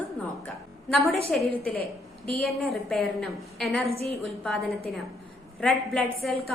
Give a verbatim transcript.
നോക്കാം. നമ്മുടെ ശരീരത്തിലെ D N A റിപ്പയറിനും energy ഉൽപാദനത്തിനും red blood cell